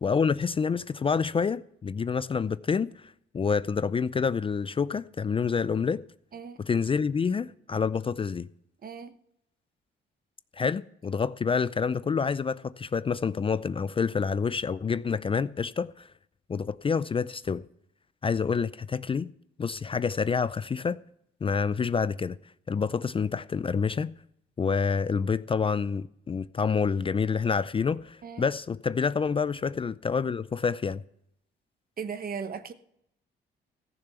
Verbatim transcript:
واول ما تحس انها مسكت في بعض شويه، بتجيبي مثلا بيضتين وتضربيهم كده بالشوكه، تعمليهم زي الاومليت، اه. وتنزلي بيها على البطاطس دي. اه. حلو. وتغطي بقى الكلام ده كله. عايزه بقى تحطي شويه مثلا طماطم او فلفل على الوش او جبنه كمان قشطه، وتغطيها وتسيبها تستوي. عايز اقول لك هتاكلي، بصي حاجه سريعه وخفيفه، ما مفيش بعد كده. البطاطس من تحت مقرمشه، والبيض طبعا طعمه الجميل اللي احنا عارفينه، اه. بس والتتبيله طبعا بقى بشويه التوابل الخفاف يعني. ايه ده، هي الاكل